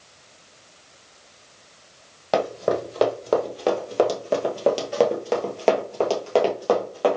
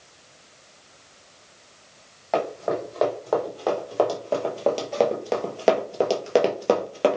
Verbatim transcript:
(no speech)